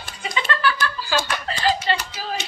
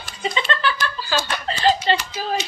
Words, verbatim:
That's good.